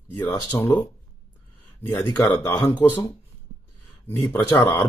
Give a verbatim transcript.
ఈ రాష్ట్రంలో నీ అధికార దాహం కోసం, నీ ప్రచార